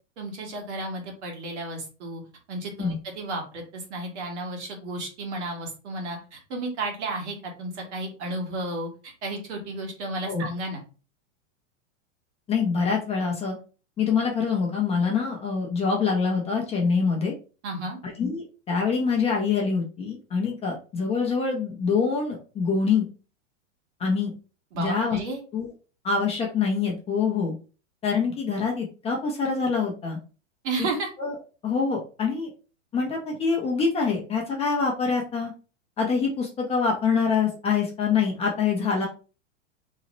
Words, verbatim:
तुमच्या ज्या घरामध्ये पडलेल्या वस्तू, म्हणजे तुम्ही हं. कधी वापरतच नाही, त्या अनावश्यक गोष्टी म्हणा, वस्तू म्हणा, तुम्ही काढल्या आहे का? तुमचा काही अनुभव, काही छोटी गोष्ट मला हो. सांगा ना? नाही, बऱ्याच वेळा असं मी तुम्हाला खरं सांगू का? मला ना अ, जॉब लागला होता चेन्नईमध्ये हां, हां. आणि त्यावेळी माझी आई आली होती आणि क जवळ-जवळ दोन गोणी आम्ही ज्या बापरे! वस्तू आवश्यक नाहीयेत हो, हो. कारण की घरात इतका पसारा झाला होता. इतकं हो, हो. आणि म्हणतात ना, की हे उगीच आहे. ह्याचा काय वापर आहे आता? आता ही पुस्तकं वापरणार आहेस आहेस का? नाही. आता हे झालं